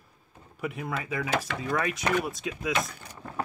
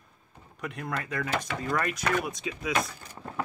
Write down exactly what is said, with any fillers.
Put him right there next to the Raichu. Let's get this